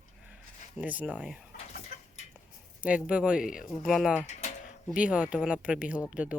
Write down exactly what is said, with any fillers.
Не знаю. Якби вона бігала, то вона прибігла б додому.